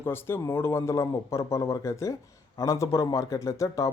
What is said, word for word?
వస్తే మూడు వందల ముప్పై రూపాయల వరకు అయితే అనంతపురం మార్కెట్లో అయితే టాప్